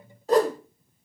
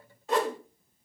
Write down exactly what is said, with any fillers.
(no speech)